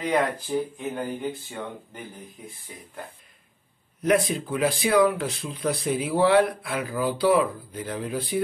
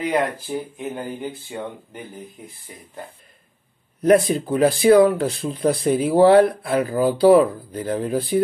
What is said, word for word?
H en la dirección del eje Z. La circulación resulta ser igual al rotor de la velocidad